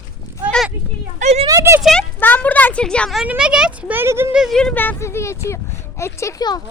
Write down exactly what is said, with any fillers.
Öyle bir şey yap. Önüme geçin. Ben buradan çekeceğim. Önüme geç. Böyle dümdüz yürü, ben sizi geçiyorum. E, çekiyorum.